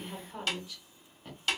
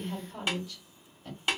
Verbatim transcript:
help college.